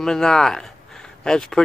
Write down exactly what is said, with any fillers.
I'm not. That's pretty